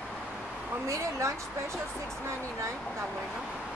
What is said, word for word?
और मेरे lunch special six ninety nine का हुआ है ना।